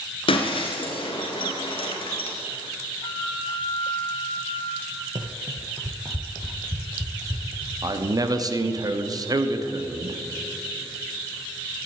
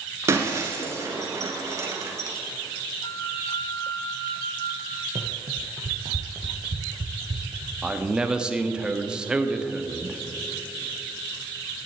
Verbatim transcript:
I've never seen Toad so determined.